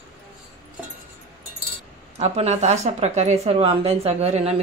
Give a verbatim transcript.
आपण आता अशा प्रकारे सर्व आंब्यांचा गर आहे ना